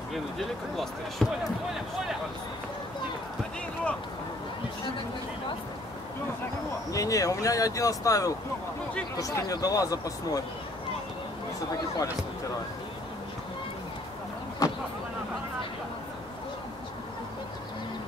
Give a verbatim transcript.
Блин, иди-ка пластырь еще. Коля, Коля, Коля! Один, Ром! Не-не, у меня один оставил. То, что ты мне дала запасной. Все-таки палец натирает.